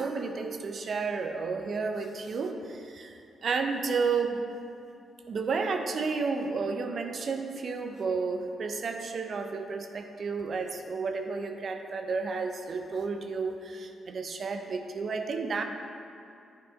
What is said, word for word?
so many things to share uh, here with you. And uh, the way actually you uh, you mentioned few uh, perception or few perspective as whatever your grandfather has uh, told you and has shared with you. I think that